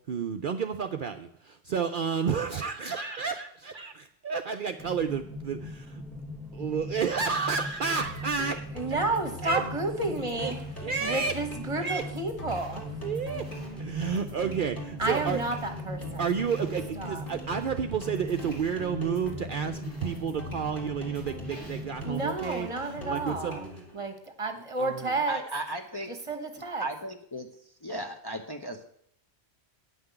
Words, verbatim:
who don't give a fuck about you. So, um, I think I colored the... the no, stop grouping me with this group of people. Okay. So I am are, not that person. Are you, okay, I, I've heard people say that it's a weirdo move to ask people to call you, like, you know, they, they, they got home no, okay. No, not at like, all. Some, like, I, or text. I, I think, just send a text. I think it's, yeah, I think as,